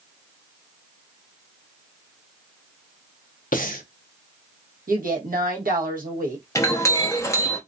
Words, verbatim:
You get nine dollars a week.